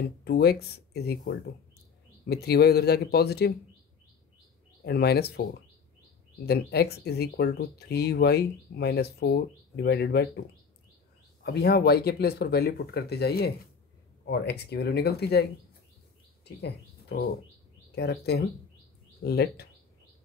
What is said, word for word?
And to x is equal to में three Y उधर जाके positive and minus four, then x is equal to three Y minus four divided by two. अब यहाँ y के place पर value put करते जाइए और x की वैल्यू निकलती जाएगी। ठीक है, तो क्या रखते हैं हम, लेट